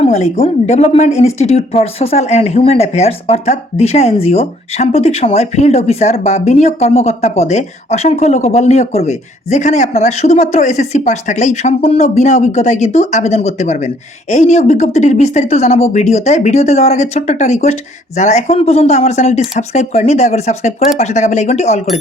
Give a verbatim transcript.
আসসালামু development institute for social and human affairs অর্থাৎ দিশা NGO সাম্প্রতিক সময় ফিল্ড অফিসার বা বিনিয়োগ কর্মকর্তা পদে অসংখ্য লোকবল নিয়োগ করবে, যেখানে আপনারা শুধুমাত্র এসএসসি পাস থাকলেই সম্পূর্ণ বিনা অভিজ্ঞতায় কিন্তু আবেদন করতে পারবেন। এই নিয়োগ বিজ্ঞপ্তিটির বিস্তারিত জানাবো ভিডিওতে। ভিডিওতে যাওয়ার আগে ছোট্ট একটা রিকোয়েস্ট, যারা এখন পর্যন্ত আমার চ্যানেলটি সাবস্ক্রাইব করেনি দয়া করে সাবস্ক্রাইব করে পাশে থাকা বেল আইকনটি অল করে